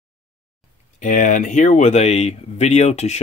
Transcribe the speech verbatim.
And here with a video to show